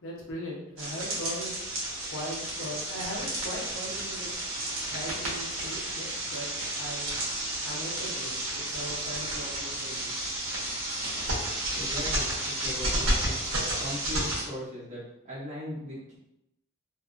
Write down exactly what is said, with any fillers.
That's brilliant. I haven't gone quite. Uh, I haven't quite gone into the writing space yet, but I I'm open to it. It's some of kind of what you're saying. Exactly. It's about something sort of that align with